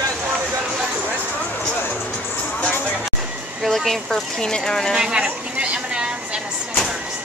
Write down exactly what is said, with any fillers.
You're looking for peanut M and M's? I got a peanut M and M's and a Snickers.